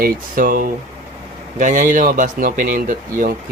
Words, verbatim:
So, ganyan yung lumabas nung pinindot yung